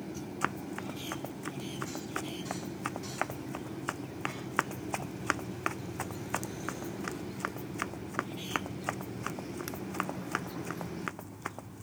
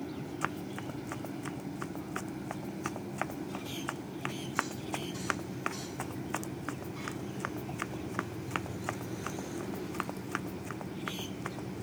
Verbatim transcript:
(no speech)